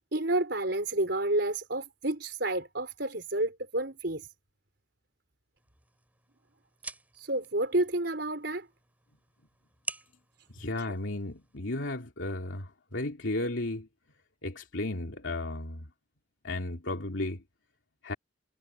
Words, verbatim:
inner balance regardless of which side of the result one face. So, what do you think about that? Yeah, I mean, you have uh, very clearly explained uh, and probably